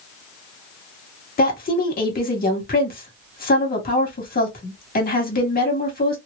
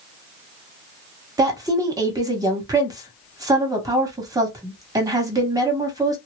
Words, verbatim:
That seeming ape is a young prince, son of a powerful sultan, and has been metamorphosed